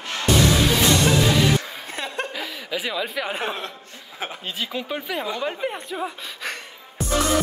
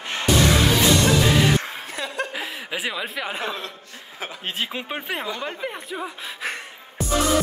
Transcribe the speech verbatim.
Vas-y, on va le faire alors. Il dit qu'on peut le faire, on va le faire, tu vois.